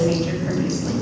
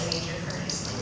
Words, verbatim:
major for Eastland.